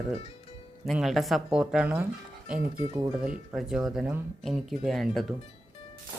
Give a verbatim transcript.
നിങ്ങളുടെ സപ്പോർട്ടാണ് എനിക്ക് കൂടുതൽ പ്രചോദനം എനിക്ക് വേണ്ടതും.